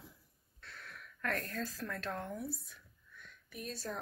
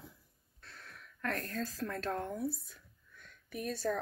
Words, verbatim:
Alright, here's my dolls. These are